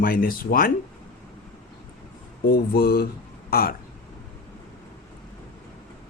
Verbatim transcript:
minus one over R.